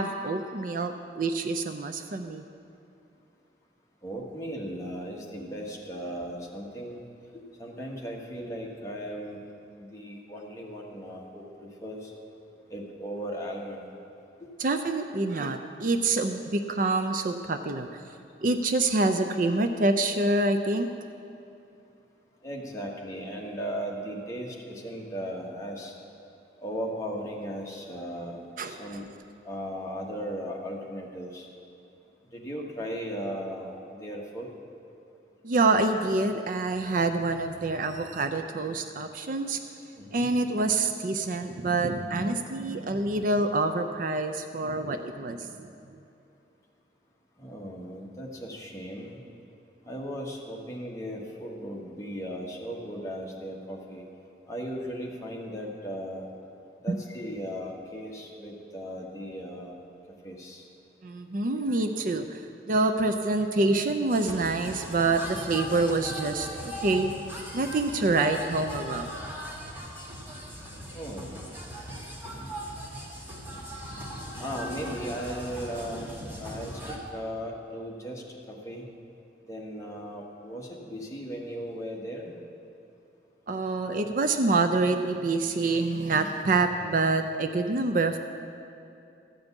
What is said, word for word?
Oatmeal, which is a must for me. Oatmeal uh, is the best. Uh, something. Sometimes I feel like I am the only one uh, who prefers it over almond. Definitely not. It's become so popular. It just has a creamier texture, I think. Exactly, and uh, the taste isn't uh, as overpowering as uh, some uh, other uh, alternatives. Did you try uh, their food? Yeah, I did. I had one of their avocado toast options and it was decent, but honestly, a little overpriced for what it was. Oh, that's a shame. I was hoping their food would be uh, so good as their coffee. I usually find that uh, that's the uh, case with uh, the uh, cafes. Mm-hmm, me too. The presentation was nice, but the flavor was just okay. Nothing to write home about. Oh, ah, maybe I'll, uh, I'll stick uh, to just cafe. Then, uh, was it busy when you were there? Uh, it was moderately busy, not packed, but a good number of